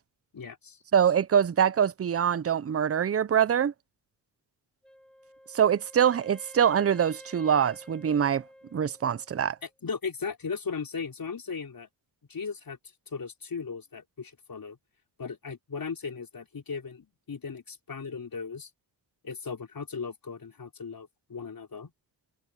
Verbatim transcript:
Yes. So it goes that goes beyond don't murder your brother. So it's still it's still under those two laws would be my response to that. No, exactly. That's what I'm saying. So I'm saying that Jesus had told us two laws that we should follow. But I, what I'm saying is that he gave in, he then expanded on those itself on how to love God and how to love one another.